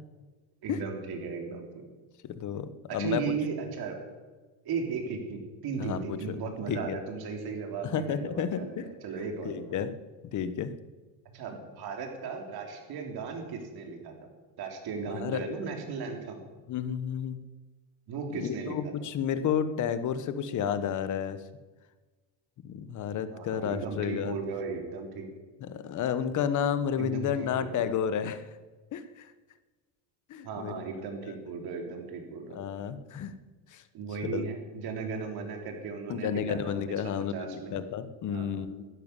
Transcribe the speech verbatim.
एकदम ठीक है, एकदम ठीक। चलो अब अच्छा मैं ये पूछ। ये अच्छा, एक एक एक एक तीन तीन हाँ तीन पूछो। तीन, बहुत मजा ठीक आ है। रहा है, तुम सही सही जवाब दे रहे हो तो अच्छा लग रहा है। चलो एक और। ठीक है। ठीक है। अच्छा, भारत का राष्ट्रीय गान किसने लिखा था? राष्ट्रीय गान जो यार। है ना, नेशनल एंथम, हम्म हम्म, हम्म। वो ये किसने तो लिखा था? कुछ मेरे को टैगोर से कुछ याद आ रहा है। भारत हाँ का हाँ, एकदम ठीक राष्ट्रगान। बोल रहे हो, एकदम ठीक। अ, उनका नाम एकदम ठीक रविंद्रनाथ बोल रहे हो। टैगोर है। हाँ मेरे हाँ, को एकदम ठीक याद बोल रहे हो, एकदम ठीक बोल रहे है। हो। हाँ। वही चल। है, जन गण मन करके उन्होंने जाने का लिखा था मन का, उन्नीस सौ हाँ मतलब पचास में। लिखा था। हाँ। हम्म।